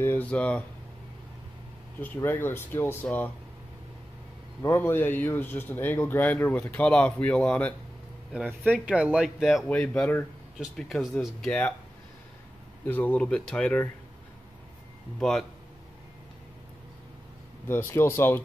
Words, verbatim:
is uh, just a regular skill saw. Normally I use just an angle grinder with a cutoff wheel on it, and I think I like that way better just because this gap is a little bit tighter. But the skill saw was